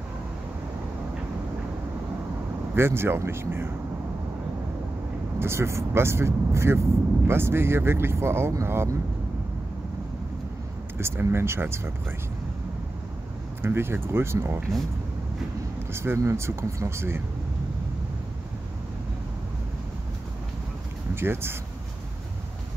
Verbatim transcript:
Werden sie auch nicht mehr. Dass wir, was, wir, für, was wir hier wirklich vor Augen haben, ist ein Menschheitsverbrechen. In welcher Größenordnung, das werden wir in Zukunft noch sehen. Und jetzt